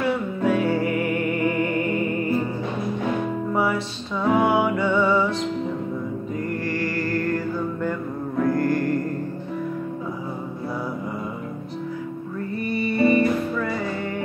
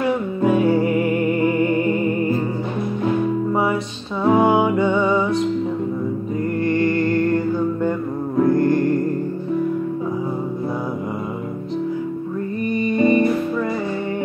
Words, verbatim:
My stardust melody, the memory of love's refrain.